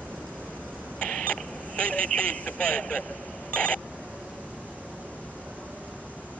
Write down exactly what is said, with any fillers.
Safety chief, departure.